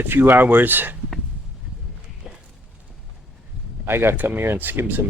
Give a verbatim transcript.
a few hours. I gotta come here and skim some